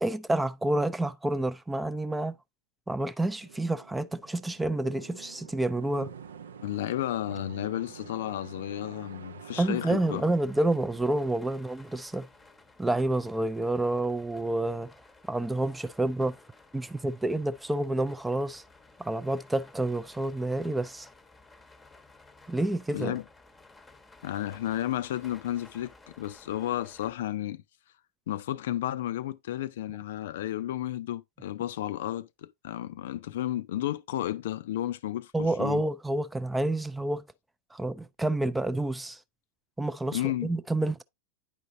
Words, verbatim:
اتقل على الكورة، اطلع كورنر، ما يعني ما ما عملتهاش في فيفا في حياتك؟ ما شفتش ريال مدريد، شفتش السيتي بيعملوها؟ اللعيبة اللعيبة لسه طالعة صغيرة، مفيش انا أي فاهم، خبرة. انا بديلهم عذرهم والله ان هم لسه لعيبة صغيرة ومعندهمش خبرة، مش مصدقين نفسهم ان هم خلاص على بعض تكة ويوصلوا النهائي. بس ليه كده؟ اللعب يعني احنا ياما شدنا بهانز فليك، بس هو الصراحة يعني المفروض كان بعد ما جابوا التالت يعني ه- هيقول لهم اهدوا، آه، باصوا على الأرض. آه، انت فاهم دور القائد ده اللي هو مش موجود في هو برشلونة. هو هو كان عايز اللي هو ك- خلاص كمل بقى دوس. هم خلاص امم واقفين، كمل انت.